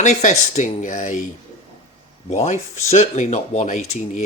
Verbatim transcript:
manifesting a wife, certainly not one eighteen years